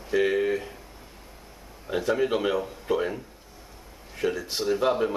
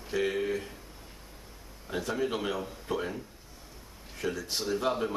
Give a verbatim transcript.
אני תמיד אומר, טוען, שלצריבה